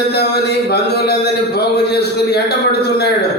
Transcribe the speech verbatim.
బంధువులందరినీ పోగు చేసుకుని ఎంటబడుతున్నాడు.